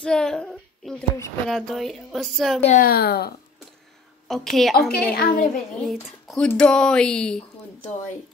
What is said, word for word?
să intrăm și pe la doi. O să... Yeah. Ok, am, okay revenit. am revenit. Cu doi. Cu doi.